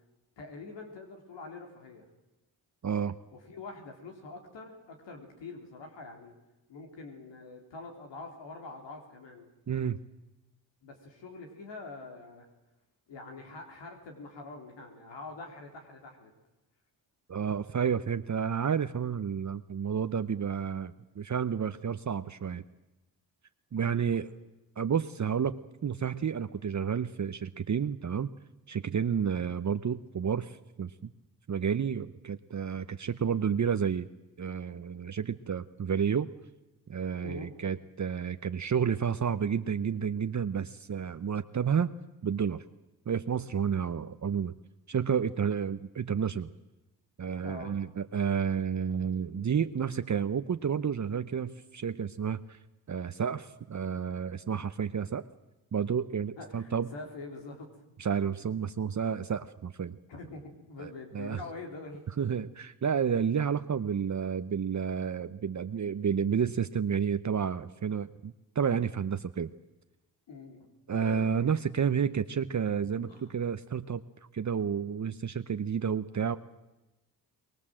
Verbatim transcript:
تقريبا تقدر تقول عليه رفاهيه. اه. وفي واحده فلوسها اكتر اكتر بكتير بصراحه، يعني ممكن ثلاث اضعاف او اربع اضعاف كمان. امم. بس الشغل فيها آه، يعني ح- حرت ابن حرام، يعني هقعد احرت احرت احرت. اه، فايوه فهمت، انا عارف انا الموضوع ده بيبقى فعلا بيبقى اختيار صعب شويه يعني. بص هقول لك نصيحتي، انا كنت شغال في شركتين، تمام، شركتين آه، برضو كبار في في مجالي. كانت آه، كانت شركه برضو كبيره زي آه، شركه آه، فاليو. آه، مهم. كانت آه، كان الشغل فيها صعب جدا جدا جدا، بس آه، مرتبها بالدولار، وهي في مصر هنا عموما. شركه انترناشونال. اه. آه، آه، دي نفس الكلام. وكنت برضو شغال كده في شركة اسمها آه، سقف، آه، اسمها حرفيا كده سقف، برضو يعني ستارت اب. سقف ايه بالظبط؟ مش عارف بس هم اسمهم سقف سقف حرفيا. ب- ب- آه، بيبيعوا ايه دول؟ لا، ليها علاقة بال بال بال بالامبيدد سيستم، يعني تبع فينا، تبع يعني في هندسة وكده. مم. آه نفس الكلام، هي كانت شركة زي ما تقول كده ستارت اب كده، ولسه شركة جديدة وبتاع.